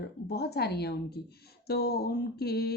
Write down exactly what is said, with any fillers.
बहुत सारी हैं उनकी, तो उनके